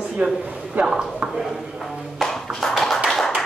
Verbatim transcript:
Monsieur. Ja.